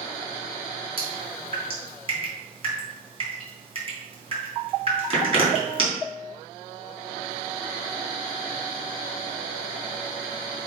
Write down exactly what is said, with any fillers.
(no speech)